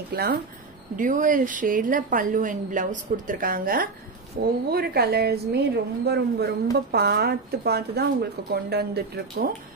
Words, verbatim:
Dual ஷேட்ல பல்லு and blouse கொடுத்திருக்காங்க. ஒவ்வொரு கலர்ஸுமே ரொம்ப ரொம்ப ரொம்ப பார்த்து பார்த்து தான் உங்களுக்கு கொண்டு வந்துட்டு இருக்கோம்.